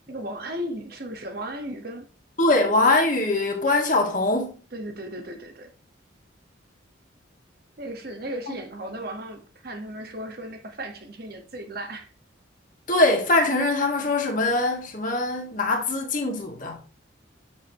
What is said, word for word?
那个王安宇是不是？王安宇跟对，王安宇、关晓彤。对对对对对对对，那个是那个是演的好，我在网上看他们说说那个范丞丞演最烂。对，范丞丞他们说什么什么拿资进组的。